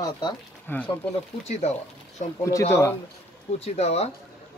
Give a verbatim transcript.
পাতা সম্পূর্ণ কুচি দেওয়া, সম্পূর্ণ কুচি দেওয়া